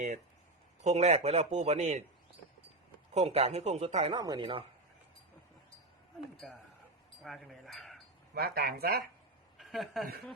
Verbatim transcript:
โค้งแรกไปแล้วปูวันนี้โค้งกลางให้โค้งสุดท้ายเนาะเมื่อนี้เนาะมันก็ว่าจังไงล่ะว่ากลางซะ